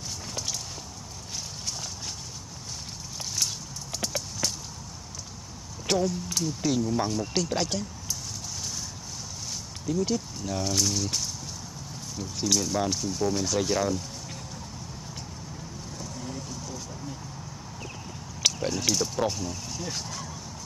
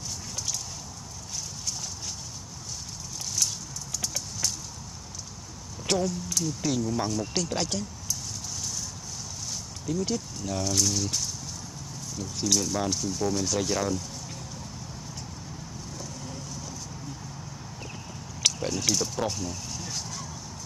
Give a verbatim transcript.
Trôm tiền của mặn một tiếng cái chén tí mới thích là xi miền bàn phim po men trai trơn vậy nó chỉ tập pro nữa